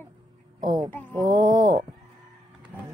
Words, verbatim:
오뽀.